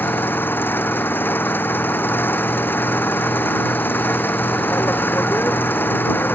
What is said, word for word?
(no speech)